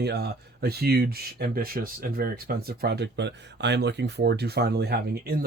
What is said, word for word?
Uh, a huge, ambitious, and very expensive project, but I am looking forward to finally having it in the